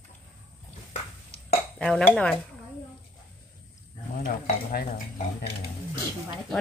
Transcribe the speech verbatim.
Đâu nấm đâu anh? Mới đâu, cậu thấy đâu.